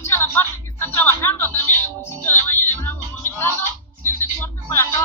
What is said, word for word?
La parte que está trabajando también en el municipio de Valle de Bravo, fomentando el deporte para todos.